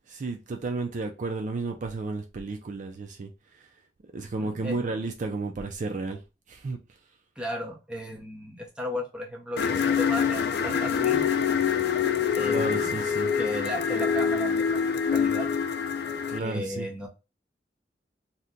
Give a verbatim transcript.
Sí, totalmente de acuerdo. Lo mismo pasa con las películas y así. Es como que muy Eh, realista como para ser real. claro, en Star Wars, por ejemplo, que es el tema de Star Ay, sí, sí. que la, que la cámara de calidad, Claro, que sí. no,